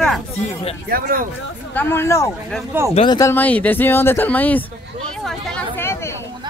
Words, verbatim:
Sí, ya, bro. Estamos low. Let's go. ¿Dónde está el maíz? Decime dónde está el maíz. Hijo, está en la sede.